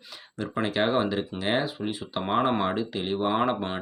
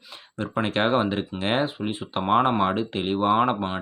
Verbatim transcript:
விற்பனைக்காக வந்திருக்குங்க. சுழி சுத்தமான மாடு, தெளிவான மாடு.